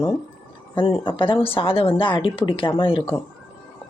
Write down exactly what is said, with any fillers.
அந் அப்போ தான் சாதம் வந்து அடி பிடிக்காமல் இருக்கும்.